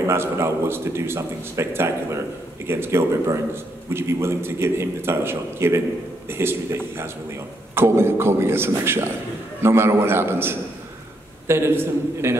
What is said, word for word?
Masvidal was to do something spectacular against Gilbert Burns, would you be willing to give him the title shot, given the history that he has with Leon? Colby, Colby gets the next shot, no matter what happens.